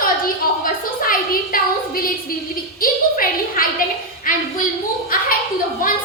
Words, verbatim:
of our society, towns, villages will be eco-friendly, high-tech and will move ahead to the one